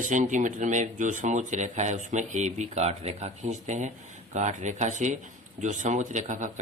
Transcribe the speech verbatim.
Centimetre में जो समोच्च रेखा है उसमें ए बी काट रेखा खींचते हैं। काट रेखा से जो समोच्च रेखा का